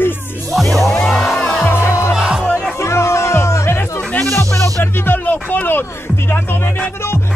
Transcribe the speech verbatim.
¡Eres un negro pero perdido en los polos! ¡Tirando de negro!